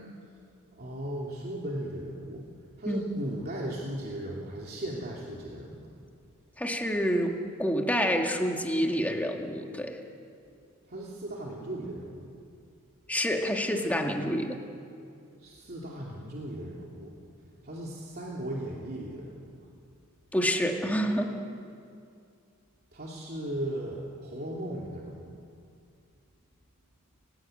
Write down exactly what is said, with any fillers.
哦，书本里的人物，他是嗯，古代的书籍的人物，还是现代书籍的人物？他是古代书籍里的人物，对，他是四大名著里的人物，是他是四大名著里的，四大名著里的人物，他是《三国演义》里的人物，不是，他是《红楼梦》里的人物，